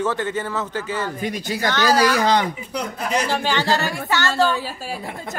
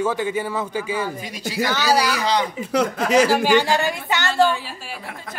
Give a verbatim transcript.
bigote que tiene más usted que él. Sí, mi chica tiene, hija. No me anda revisando.